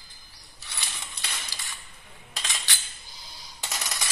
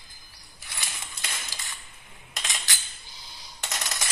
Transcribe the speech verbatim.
(no speech)